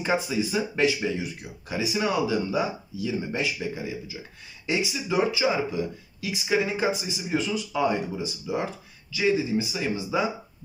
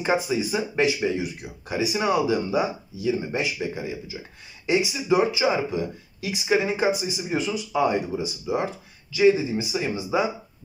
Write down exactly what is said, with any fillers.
katsayısı beş b gözüküyor. Karesini aldığımda yirmi beş b kare yapacak. Eksi dört çarpı x karenin katsayısı biliyorsunuz a'ydı, burası dört. C dediğimiz sayımız da